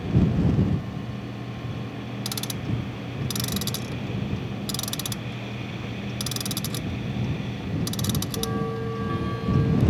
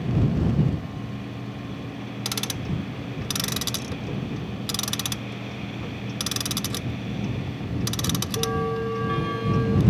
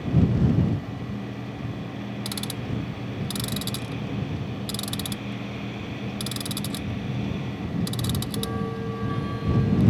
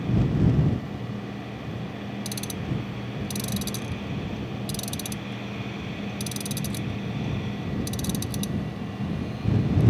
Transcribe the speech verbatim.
(no speech)